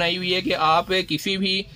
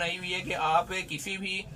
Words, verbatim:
आई हुई है कि आप किसी भी